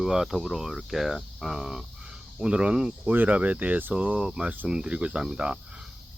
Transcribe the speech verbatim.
와 더불어 이렇게 어, 오늘은 고혈압에 대해서 말씀드리고자 합니다.